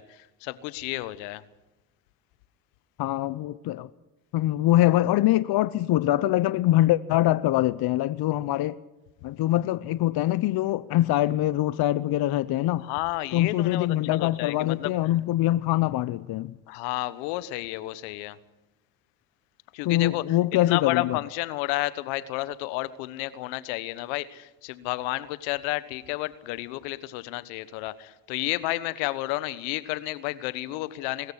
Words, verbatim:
सब कुछ ये हो जाए। हाँ वो तो हम्म, वो है भाई। और मैं एक और चीज सोच रहा था, लाइक हम एक भंडारा टाइप करवा देते हैं, लाइक जो हमारे जो मतलब एक होता है ना कि जो साइड में रोड साइड वगैरह रहते हैं ना, हाँ तो हम ये सोच तुमने रहे थे बहुत एक अच्छा भंडारा टाइप सोचा है कि करवा देते हैं मतलब, और उनको भी हम खाना बांट देते हैं। हाँ वो सही है, वो सही है। तो क्योंकि देखो वो कैसे इतना बड़ा करेंगे? फंक्शन हो रहा है तो भाई थोड़ा सा तो और पुण्य होना चाहिए ना भाई। सिर्फ भगवान को चल रहा है ठीक है, बट गरीबों के लिए तो सोचना चाहिए थोड़ा। तो ये भाई मैं क्या बोल रहा हूँ ना, ये करने के भाई गरीबों को खिलाने का